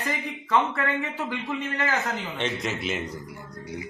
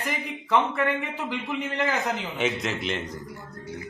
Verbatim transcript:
ऐसे कि कम करेंगे तो बिल्कुल नहीं मिलेगा, ऐसा नहीं होना। Exactly exactly